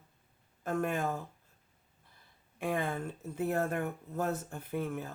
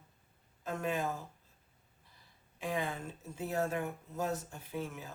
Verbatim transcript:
a male and the other was a female.